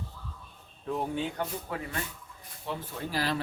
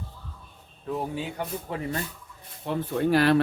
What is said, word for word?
ดูองค์นี้ครับทุกคนเห็นไหมความสวยงามนะ